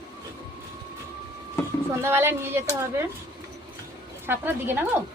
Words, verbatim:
সন্ধ্যাবেলায় নিয়ে যেতে হবে সাতটার দিকে না গো।